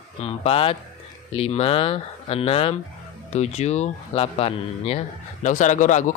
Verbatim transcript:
empat, lima, enam, tujuh, delapan ya. Nggak usah ragu-ragu